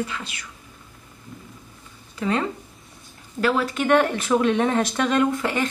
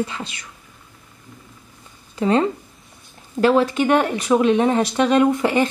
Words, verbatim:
حشو. تمام، دوت كده الشغل اللي انا هشتغله في اخر